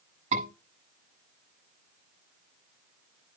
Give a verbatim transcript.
(no speech)